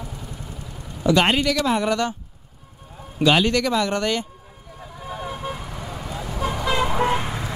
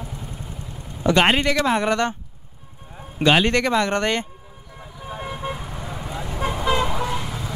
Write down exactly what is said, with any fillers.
गाली देके भाग रहा था, गाली देके भाग रहा था ये।